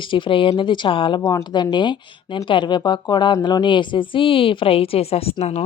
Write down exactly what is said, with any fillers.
Tasty fry అనేది చాలా బాగుంటుందండి. నేను కరివేపాకు కూడా అందులోనే వేసేసి ఫ్రై చేసేస్తున్నాను.